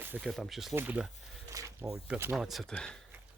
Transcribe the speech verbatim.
яке там число буде, мабуть, п'ятнадцяте.